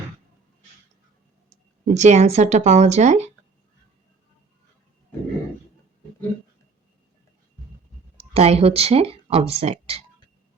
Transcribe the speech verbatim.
যে অ্যান্সারটা পাওয়া যায় তাই হচ্ছে অবজেক্ট।